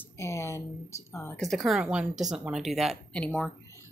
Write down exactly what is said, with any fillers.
and because uh, the current one doesn't want to do that anymore.